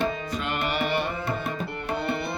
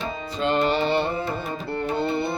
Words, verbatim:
শ্রাবণ